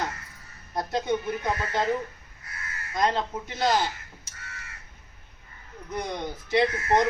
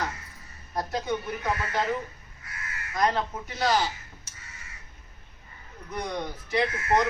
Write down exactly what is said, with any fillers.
హత్యకు గురి కాబడ్డారు. ఆయన పుట్టిన స్టేట్ పోర్